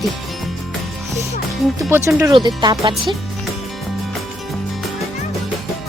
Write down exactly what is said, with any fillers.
সত্যি কিন্তু প্রচন্ড রোদের তাপ আছে।